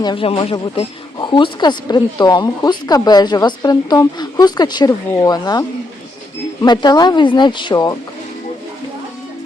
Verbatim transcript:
Вже може бути хустка з принтом, хустка бежева з принтом, хустка червона, металевий значок.